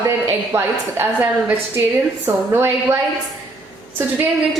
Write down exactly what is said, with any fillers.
Then egg whites, but as I'm a vegetarian, so no egg whites. So today I'm going to